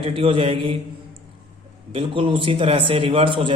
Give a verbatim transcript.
Entity हो जाएगी, बिल्कुल उसी तरह से रिवर्स हो जाएगी।